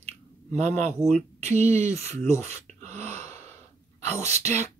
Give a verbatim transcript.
Mama holt tief Luft aus der